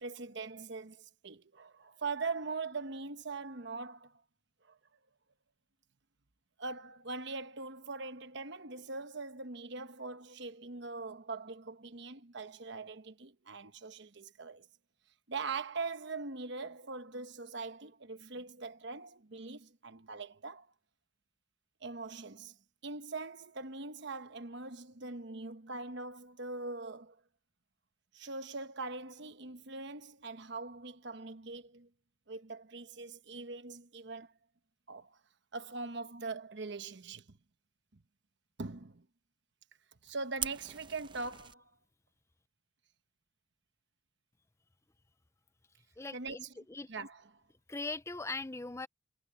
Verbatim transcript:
presidential speed. Furthermore, the means are not a, only a tool for entertainment. This serves as the media for shaping uh, public opinion, cultural identity, and social discoveries. They act as a mirror for the society, reflects the trends, beliefs, and collect the emotions. In sense, the means have emerged the new kind of the social currency influence and how we communicate with the previous events, even of a form of the relationship. So the next we can talk. The Like it, next, it yeah, creative and humor